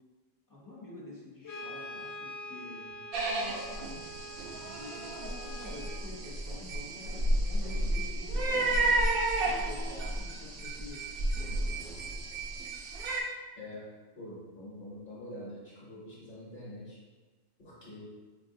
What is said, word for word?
Algum amigo desse de escola nossos que não, eu tenho infecção, então não era não lembro dele ter tido infecção, não sei se É, pô, vamos, vamos dar uma olhada. Acho que eu vou pesquisar na internet. Porque